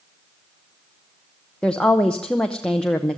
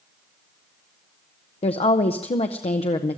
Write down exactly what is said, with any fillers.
There's always too much danger of